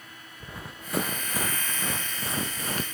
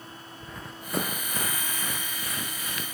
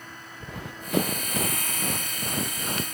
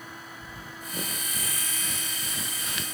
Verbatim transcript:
(no speech)